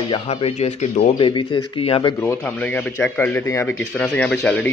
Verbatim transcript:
यहाँ पे जो इसके दो बेबी थे, इसकी यहाँ पे ग्रोथ हम लोग यहाँ पे चेक कर लेते हैं यहाँ पे किस तरह से यहाँ पे चल रही